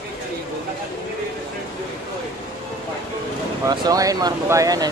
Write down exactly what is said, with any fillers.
So ngayon mga kababayan,